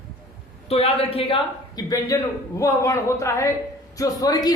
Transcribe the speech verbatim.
तो याद रखिएगा कि व्यंजन वह वर्ण होता है जो स्वर्गीय